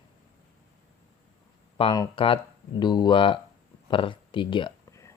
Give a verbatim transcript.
pangkat dua per tiga.